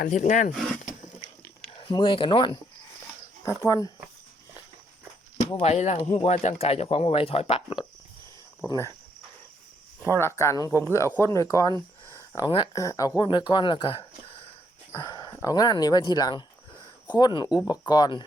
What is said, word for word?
การเฮ็ดงานเมื่อยก็นอนพักผ่อนบ่ไหวล่างหูว่าจังกายเจ้าของบ่ไหวถอยปั๊บรถผมนะเพราะหลักการของผมคือเอาคนไว้ก่อนเอางะเอาคนไว้ก่อนแล้วก็เอางานนี่ไว้ทีหลังคนอุปกรณ์